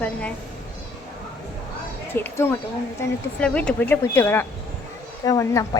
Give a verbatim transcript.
பாருங்க சரி தூங்கட்டும். தூங்கிட்டு ஃபுல்லாக வீட்டுக்கு போயிட்டு போயிட்டு வரேன். வந்து நான்